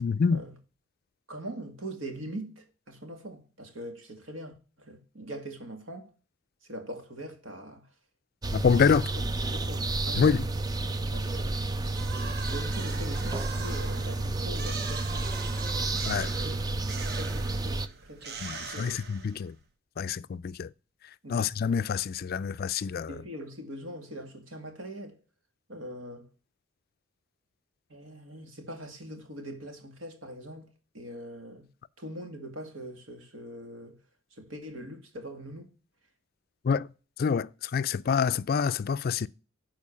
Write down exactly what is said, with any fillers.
Mmh mh. Heu, comment on pose des limites à son enfant? Parce que tu sais très bien que gâter son enfant, c'est la porte ouverte à À Pompero? à Oui. beaucoup, heu, beaucoup de choses négatives et donc heu, Ouais. c'est très compliqué, très, très Ouais, c'est vrai que compliqué. c'est compliqué. C'est vrai que c'est compliqué. Non, c'est jamais facile, c'est jamais facile, Et heu puis il y a aussi besoin aussi d'un soutien matériel. Heu Heu, c'est pas facile de trouver des places en crèche, par exemple, et heu, tout le monde ne peut pas se se se se payer le luxe d'avoir une nounou. Ouais, c'est vrai. C'est vrai que c'est pas c'est pas c'est pas facile.